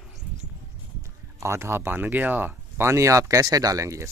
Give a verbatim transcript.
आधा बन गया। पानी आप कैसे डालेंगे?